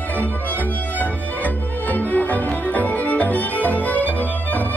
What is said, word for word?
(no speech)